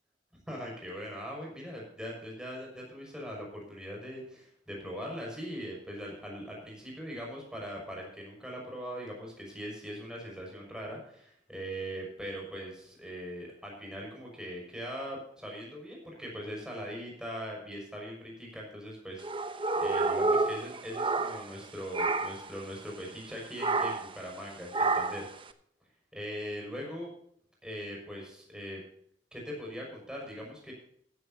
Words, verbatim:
Qué bueno. Ah, bueno, mira, ya, entonces ya, ya tuviste la, la oportunidad de, de probarla. Sí, eh, pues al, al, al principio, digamos, para, para el que nunca la ha probado, digamos que sí es, sí es una sensación rara, eh, pero pues eh, al final como que queda sabiendo bien, porque pues es saladita y está bien fritica, entonces pues eh, digamos que ese, es ese es como nuestro, nuestro, nuestro fetiche aquí en, en Bucaramanga, Santander. Eh, luego, eh, pues, eh, ¿qué te podría contar? Digamos que